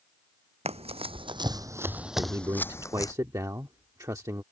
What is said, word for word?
Then he blinked twice at Dal, trusting